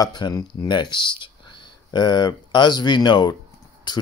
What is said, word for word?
happen next. Uh, as we know,